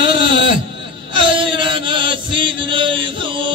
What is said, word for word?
أين ما سيدنا